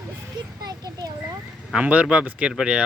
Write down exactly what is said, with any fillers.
ஐம்பது ரூபா பிஸ்கெட் படியா?